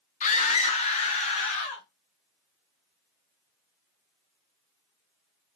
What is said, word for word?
(no speech)